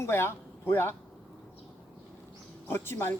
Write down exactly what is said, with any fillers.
거야. 보야. 걷지 말고.